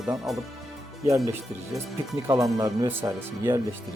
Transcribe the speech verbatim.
buradan alıp yerleştireceğiz. Piknik alanlarını vesairesini yerleştireceğiz.